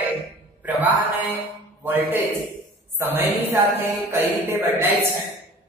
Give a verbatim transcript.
પ્રવાહ અને વોલ્ટેજ સમયની સાથે કઈ રીતે બદલાય છે